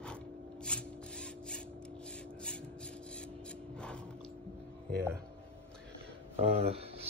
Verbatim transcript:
Yeah. Uh,